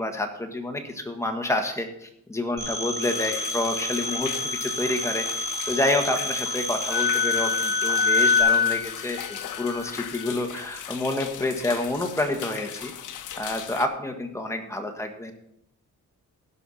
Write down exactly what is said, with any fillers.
বা ছাত্র জীবনে কিছু মানুষ আসে, জীবনটা বদলে দেয়, প্রভাবশালী মুহূর্ত কিছু তৈরি করে। তো যাই হোক আপনার সাথে কথা বলতে পেরেও কিন্তু বেশ দারুণ লেগেছে। পুরনো স্মৃতিগুলো মনে পড়েছে এবং অনুপ্রাণিত হয়েছি। আ তো আপনিও কিন্তু অনেক ভালো থাকবেন।